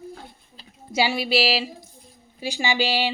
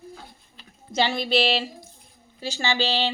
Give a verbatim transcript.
Janviben, Krishnaben.